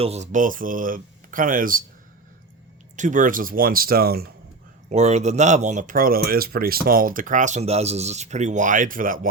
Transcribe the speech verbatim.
deals with both, uh, kind of is two birds with one stone. Where the nub on the Proto is pretty small. What the Craftsman does is it's pretty wide for that